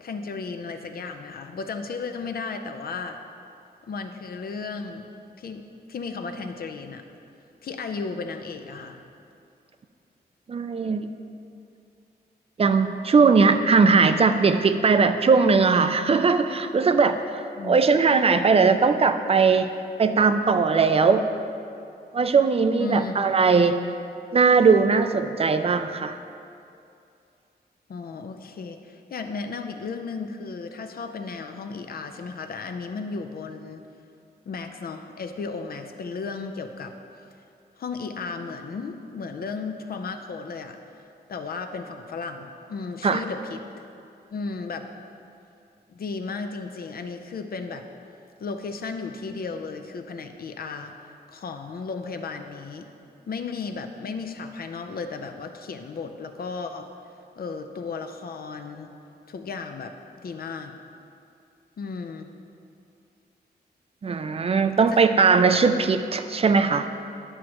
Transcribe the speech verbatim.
แทงเจอรีนอะไรสักอย่างนะคะโบจำชื่อเรื่องไม่ได้แต่ว่ามันคือเรื่องที่ที่มีคำว่าแทงเจอรีนอะที่อายุเป็นนางเอกอะไม่ยังช่วงเนี้ยห่างหายจากเด็ดฟิกไปแบบช่วงนึงอะค่ะ รู้สึกแบบโอ๊ยฉันห่างหายไปเดี๋ยวจะต้องกลับไปไปตามต่อแล้ว ว่าช่วงนี้มีแบบอะไรน่าดูน่าสนใจบ้างค่ะอ๋อโอเคอยากแนะนำอีกเรื่องหนึ่งคือถ้าชอบเป็นแนวห้อง อี อาร์ ใช่ไหมคะแต่อันนี้มันอยู่บน Max เนาะ เอช บี โอ Max เป็นเรื่องเกี่ยวกับห้อง อี อาร์ เหมือนเหมือนเรื่อง trauma code เลยอะแต่ว่าเป็นฝั่งฝรั่งอืมชื่อ The Pit อืมแบบดีมากจริงๆอันนี้คือเป็นแบบโลเคชันอยู่ที่เดียวเลยคือแผนก อี อาร์ ของโรงพยาบาลนี้ไม่มีแบบไม่มีฉากภายนอกเลยแต่แบบว่าเขียนบทแล้วก็เออตัวละครทุกอย่างแบบดีมาก อืมอืมต้องไปตามและชื่อพิทใช่ไหมคะ